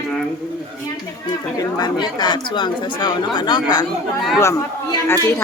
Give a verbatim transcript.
เป็นบรรยากาศช่วงเช้าๆเนาะค่ะเนาะค่ะรวมอธิษฐาน